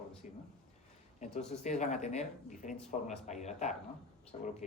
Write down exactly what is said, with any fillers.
¿no? Entonces ustedes van a tener diferentes fórmulas para hidratar, ¿no? Seguro que